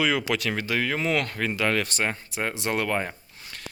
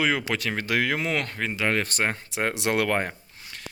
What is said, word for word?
потім віддаю йому, він далі все це заливає.